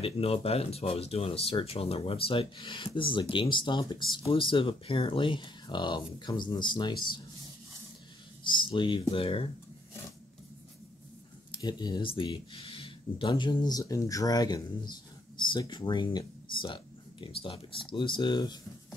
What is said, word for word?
I didn't know about it until I was doing a search on their website. This is a GameStop exclusive, apparently. Um, comes in this nice sleeve there. It is the Dungeons and Dragons six ring set. GameStop exclusive.